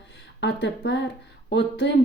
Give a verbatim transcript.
А тепер отим